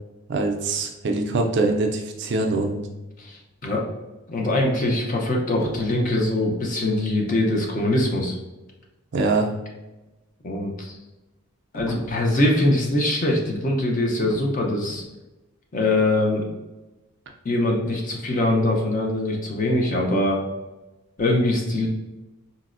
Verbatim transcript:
als Helikopter identifizieren und Ja. Und eigentlich verfolgt auch die Linke so ein bisschen die Idee des Kommunismus. ja, Und also per se finde ich es nicht schlecht. Die Grundidee ist ja super, dass ähm, jemand nicht zu viel haben darf und der andere nicht zu wenig, aber irgendwie ist die